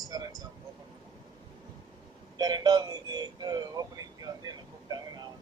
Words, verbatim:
Restaurant sir open பண்ணோம். இந்த ரெண்டாவது இதுக்கு ஓப்பனிங்க்கு வந்து என்னை கூப்பிட்டாங்க. நான்